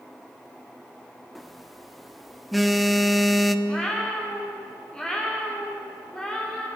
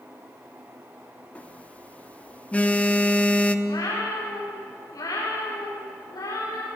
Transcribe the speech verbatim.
(no speech)